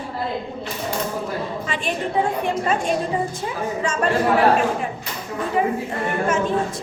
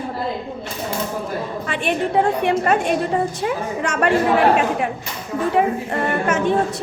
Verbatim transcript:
আর এই দুটারও সেম কাজ, এই দুটা হচ্ছে রাবার ইউনারি ক্যাথেটার, দুটার কাজই হচ্ছে